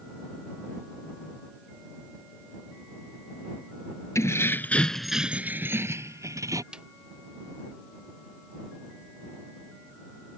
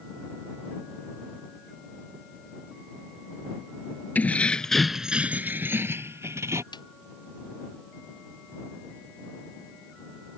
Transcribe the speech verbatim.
(no speech)